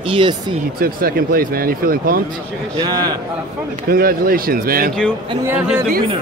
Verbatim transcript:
E S C, he took second place, man. You feeling pumped? Yeah. Congratulations, man. Thank you. And we have uh, the winner.